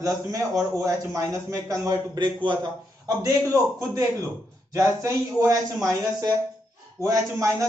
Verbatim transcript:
Plus में और OH minus में कन्वर्ट ब्रेक हुआ था। अब देख लो, खुद देख लो, जैसे ही OH माइनस है, OH माइनस